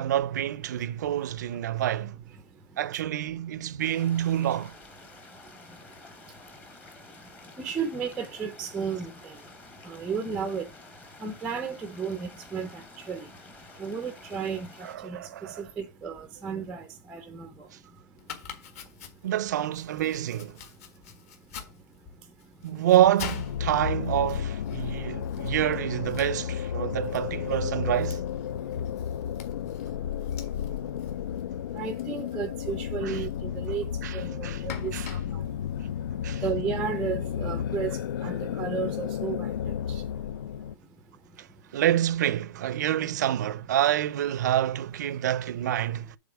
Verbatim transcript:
I've not been to the coast in a while. Actually, it's been too long. You should make a trip soon then. Uh, you'll love it. I'm planning to go next month actually. I want to try and capture a specific uh, sunrise I remember. That sounds amazing. What time of ye- year is the best for that particular sunrise? I think it's usually in the late spring or early summer. The air is uh, crisp and the colors are so vibrant. Late spring, uh, early summer. I will have to keep that in mind.